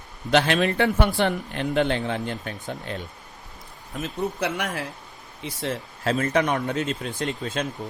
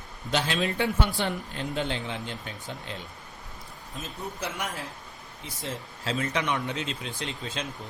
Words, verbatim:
The Hamilton function and the Lagrangian function L. हमें prove करना है इस हैमिल्टन ऑर्डिनरी डिफरेंशियल इक्वेशन को